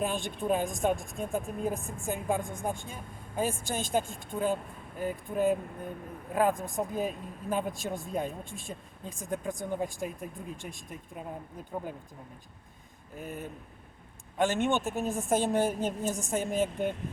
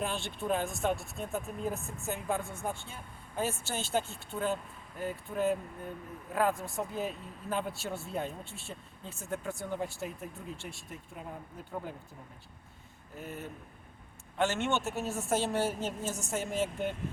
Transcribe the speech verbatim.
branży, która została dotknięta tymi restrykcjami bardzo znacznie, a jest część takich, które, które radzą sobie i, i nawet się rozwijają. Oczywiście nie chcę deprecjonować tej, tej drugiej części, tej, która ma problemy w tym momencie. Ale mimo tego nie zostajemy, nie, nie zostajemy jakby